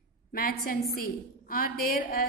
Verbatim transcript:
Match and see. Are there